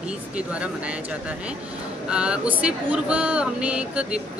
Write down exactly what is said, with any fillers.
बीस के द्वारा मनाया जाता है। उससे पूर्व हमने एक